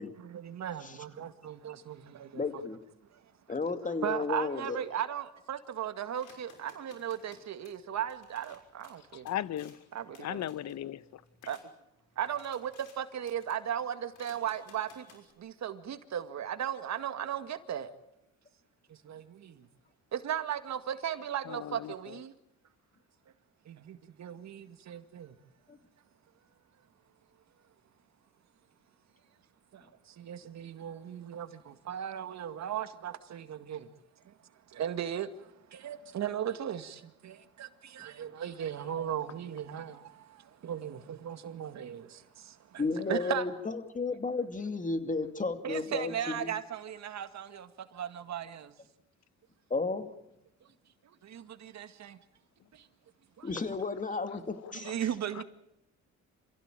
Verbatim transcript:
Basically. I don't think you're But I wrong. never, I don't. First of all, the whole kid, I don't even know what that shit is. So I, just, I don't, I don't care. I do. I really. I know don't. what it is. Uh, I don't know what the fuck it is. I don't understand why why people be so geeked over it. I don't. I don't. I don't get that. It's like weed. It's not like no. It can't be like no um, fucking weed. You get to get weed, the same thing. See, yesterday you want weed, we have to go fire away and rush back so you can get it. And then, you have no choice. Now you get a whole lot of weed and high. You don't give a fuck about some money. You know, they talking about Jesus, they talking about You say now Jesus. I got some weed in the house, I don't give a fuck about nobody else. Oh? Do you believe that, Shane? You said what now? Do you believe?